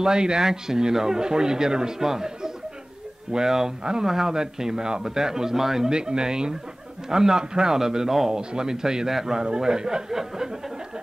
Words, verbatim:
Delayed action, you know, before you get a response. Well, I don't know how that came out, but that was my nickname. I'm not proud of it at all, so let me tell you that right away.